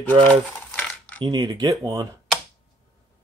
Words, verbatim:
drive, you need to get one.